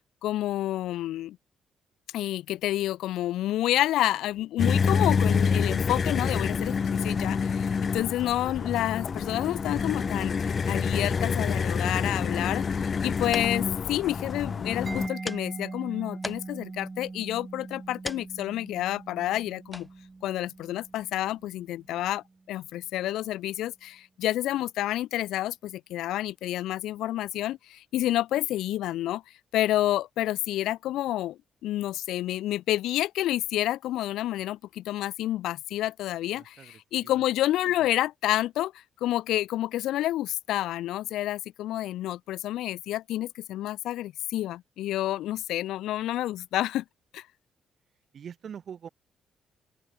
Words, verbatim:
Como, mm, eh, ¿qué te digo? Como muy a la a muy como con el enfoque, ¿no? De voy a hacer ejercicio y ya. Entonces, no, las personas no estaban como tan abiertas a dialogar, a hablar. Y pues sí, mi jefe era justo el que me decía como: "No, tienes que acercarte". Y yo, por otra parte, me solo me quedaba parada y era como cuando las personas pasaban, pues intentaba ofrecerles los servicios. Ya si se mostraban interesados, pues se quedaban y pedían más información, y si no, pues se iban, ¿no? Pero pero sí era como, no sé, me me pedía que lo hiciera como de una manera un poquito más invasiva todavía, Más y agresiva. como yo no lo era tanto, como que como que eso no le gustaba, ¿no? O sea, era así como de no, por eso me decía: "Tienes que ser más agresiva". Y yo, no sé, no no no me gustaba. ¿Y esto no jugó?